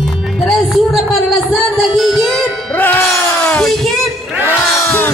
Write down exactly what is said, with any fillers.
Tres, una para la Santa, Guiguit. Gigit.